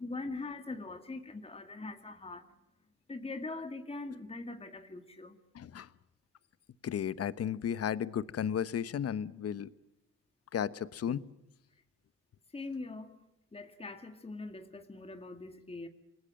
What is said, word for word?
One has a logic and the other has a heart. Together, they can build a better future. Great. I think we had a good conversation and we'll catch up soon. Same here. Let's catch up soon and discuss more about this A I.